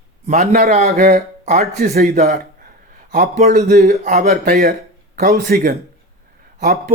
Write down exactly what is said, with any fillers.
மன்னராக ஆட்சி செய்தார். அப்பொழுது அவர் பெயர் கௌசிகன். அப்போ